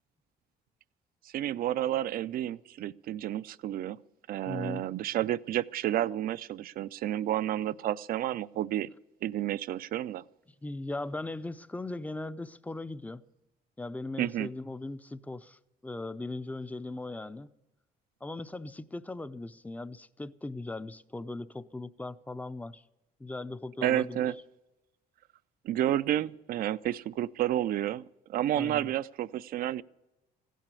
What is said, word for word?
Semih, bu aralar evdeyim. Sürekli canım sıkılıyor. Hı hı. Ee, dışarıda yapacak bir şeyler bulmaya çalışıyorum. Senin bu anlamda tavsiyen var mı? Hobi edinmeye çalışıyorum da. Ya ben evde sıkılınca genelde spora gidiyorum. Ya benim Hı en hı. sevdiğim hobim spor. Ee, birinci önceliğim o yani. Ama mesela bisiklet alabilirsin ya. Bisiklet de güzel bir spor. Böyle topluluklar falan var. Güzel bir hobi Evet, evet. olabilir. Gördüm. Ee, Facebook grupları oluyor. Ama onlar Aynen. biraz profesyonel.